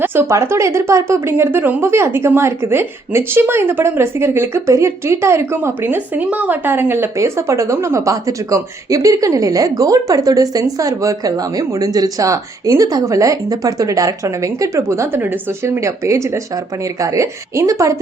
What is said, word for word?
So படத்தோட எதிர்பார்ப்பு அப்படிங்கிறது ரொம்பவே அதிகமாக இருக்குது. நிச்சயமா இந்த படம் ரசிகர்களுக்கு பெரிய ட்ரீட்டாக இருக்கும் அப்படின்னு சினிமா வட்டாரங்களில் பேசப்படுறதும் நம்ம பார்த்துட்டு இருக்கோம். இப்படி இருக்க நிலையில கோட் படத்தோட சென்சார் ஒர்க் எல்லாமே முடிஞ்சிருச்சா? இந்த தகவலை இந்த படத்தோட டைரக்டரான வெங்கட் பிரபு தான் தன்னோட சோஷியல் மீடியா பேஜில் ஷேர் பண்ணியிருக்காரு. இந்த படத்தை